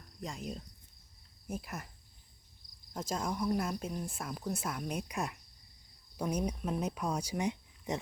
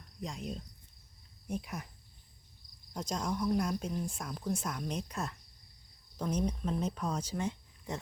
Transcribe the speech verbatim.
ใหญ่อยู่นี่ค่ะเราจะเอาห้องน้ำเป็นสามคูณสามเมตรค่ะตรงนี้มันไม่พอใช่ไหมแต่